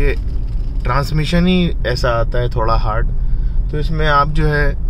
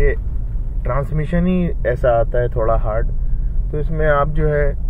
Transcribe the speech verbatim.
Transmission ही ऐसा आता है थोड़ा हार्ड। तो इसमें आप जो है